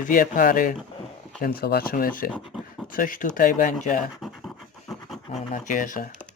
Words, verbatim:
dwie pary, więc zobaczymy, czy coś tutaj będzie. Mam nadzieję, że